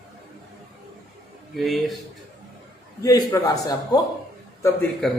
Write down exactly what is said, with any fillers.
Guest, ये इस प्रकार से आपको तब्दील करना।